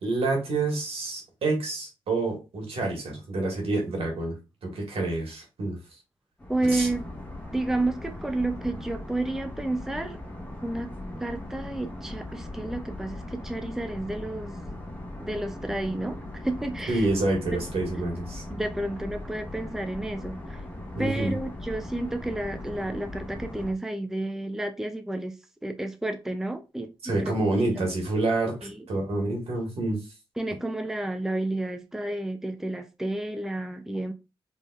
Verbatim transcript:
¿Latias X o un Charizard de la serie Dragon? ¿Tú qué crees? Mm. Pues digamos que por lo que yo podría pensar, una carta de Charizard, es que lo que pasa es que Charizard es de los de los tradi, ¿no? Sí, exacto, los tradicionales. De pronto uno puede pensar en eso. Ujú. Pero yo siento que la, la, la carta que tienes ahí de Latias igual es, es, es fuerte, ¿no? Y Se ve como bonita, representa, así full art, sí, toda bonita. Ujú. tiene como la, la habilidad esta de, de, de la estela y demás.